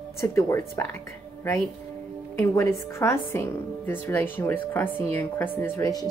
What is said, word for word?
took the words back, right? And when it's crossing this relation, when it's crossing you and crossing this relationship,